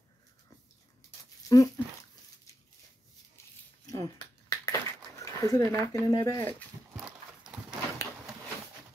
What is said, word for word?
Mm. Mm. Is it a napkin in that bag?